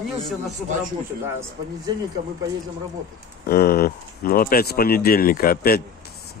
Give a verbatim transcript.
Звонился насчет работы, да, с понедельника мы поедем работать. А, ну опять с понедельника, опять